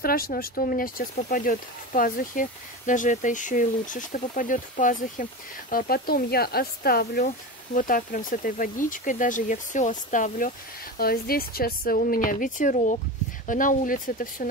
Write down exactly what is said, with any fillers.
Страшного, что у меня сейчас попадет в пазухи. Даже это еще и лучше, что попадет в пазухи. А потом я оставлю вот так прям с этой водичкой. Даже я все оставлю. А здесь сейчас у меня ветерок. На улице это все